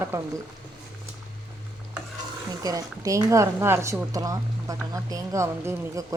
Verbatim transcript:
குழம்பு வைக்கிறேன். தேங்காய் இருந்தால் அரைச்சி ஊற்றலாம், பட் ஆனால் தேங்காய் வந்து மிக